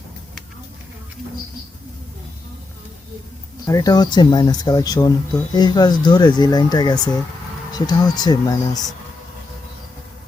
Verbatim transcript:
আর এটা হচ্ছে minus collection. তো এই পাশ ধরে যে লাইনটা গেছে সেটা হচ্ছে মাইনাস।